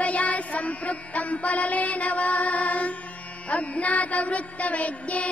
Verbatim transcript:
तया सम्पृक्तं पललेन वा अज्ञातवृत्तवेद्ये